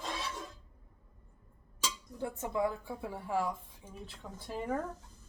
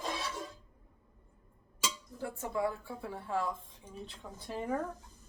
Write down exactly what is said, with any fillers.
That's about a cup and a half in each container.